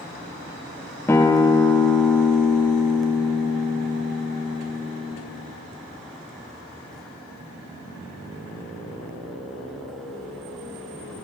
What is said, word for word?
(no speech)